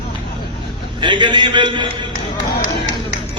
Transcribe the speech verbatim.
है कि नहीं बिल में?